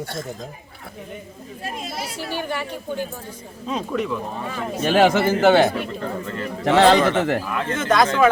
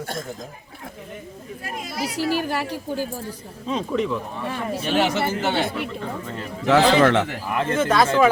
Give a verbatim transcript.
ಬಿಸಿ ನೀರಿಗೆ ಹಾಕಿ ಕುಡಿಬಹುದು ಸರ್. ಹ್ಮ್ ಕುಡಿಬಹುದು. ಎಲೆ ಹಸದಿಂದವೆ. ಇದು ದಾಸವಾಳ.